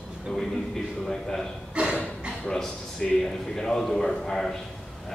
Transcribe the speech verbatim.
You know, we need people like that for us to see, and if we can all do our part,